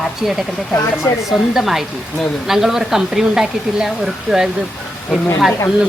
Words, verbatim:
കാച്ചിയടക്കൻ്റെ തൈലമാണ് സ്വന്തമായിട്ട്. ഞങ്ങൾ ഒരു കമ്പനി ഉണ്ടാക്കിയിട്ടില്ല, ഒരു ഇത് ഒന്നും